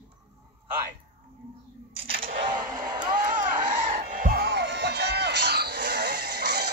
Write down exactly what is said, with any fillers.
Hi.